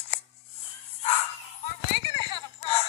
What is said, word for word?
Are we gonna have a problem?